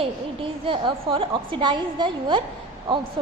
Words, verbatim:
it is uh, for oxidize the your oxo